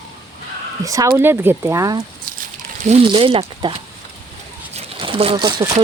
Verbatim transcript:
सावलेत घेते हा, ऊन लय लागता बघा कसं